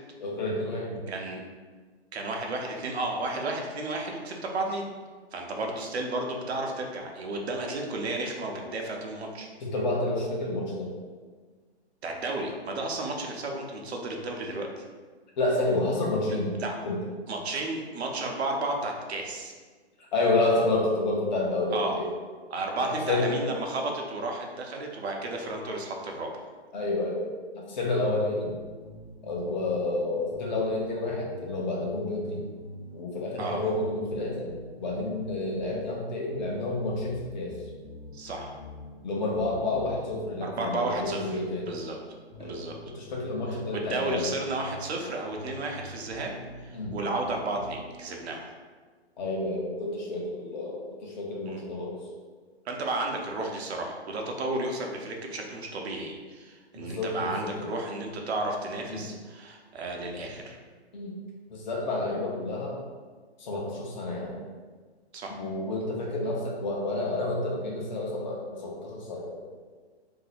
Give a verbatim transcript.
أو كان اتنين واحد. كان كان واحد واحد اتنين آه واحد واحد اتنين واحد وكسبت أربعة اتنين فأنت برضه still برضه بتعرف ترجع وقدام أتلتيكو اللي هي رخمة وبتدافع طول الماتش. أنت بعد أنا مش فاكر الماتش ده. بتاع الدوري ما ده أصلا الماتش اللي بسببه أنت متصدر الدوري دلوقتي. لا ثانية هو حصل ماتشين. لا ماتشين ماتش أربعة أربعة بتاع الكاس. أيوه لا افتكرت افتكرت بتاع الدوري. اه أربعة اتنين بتاع لامين لما خبطت وراحت دخلت وبعد كده فيران توريس حط الرابع. ايوه ايوه السنه الاولانيه او السنه الاولانيه اتنين واحد اللي هو بعد الجول دي وفي الاخر اه هو جول في الاخر وبعدين لعبنا تاني لعبناهم ماتشين في الكاس صح اللي هم أربعة أربعة واحد صفر أربعة أربعة واحد صفر بالظبط بالظبط مش فاكر الماتش ده والدوري خسرنا واحد صفر او اتنين واحد في الذهاب والعوده أربعة اتنين كسبناهم. ايوه ايوه كنتش فاكر كنتش فاكر الماتش ده خالص. فانت بقى عندك الروح دي الصراحه وده تطور يوصل لفليك بشكل مش طبيعي ان انت بقى عندك روح ان انت تعرف تنافس آه للاخر بالذات مع اللعيبه كلها سبعتاشر سنه يعني صح وانت فاكر نفسك وانا انا وانت فاكرين نفسنا مثلا سبعتاشر سنه